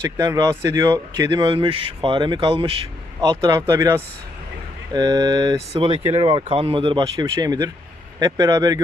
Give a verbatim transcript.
Gerçekten rahatsız ediyor. Kedim ölmüş, fare mi kalmış? Alt tarafta biraz e, sıvı lekeleri var. Kan mıdır, başka bir şey midir? Hep beraber